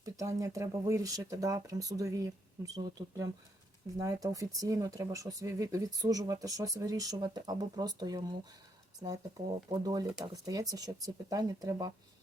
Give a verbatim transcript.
питання треба вирішити, да, прям судові. Тут прям, знаєте, офіційно треба щось відсуджувати, щось вирішувати, або просто йому, знаєте, по, по долі так здається, що ці питання треба